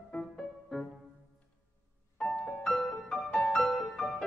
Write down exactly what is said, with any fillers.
(no speech)